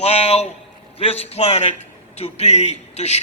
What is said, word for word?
allow this planet to be destroyed.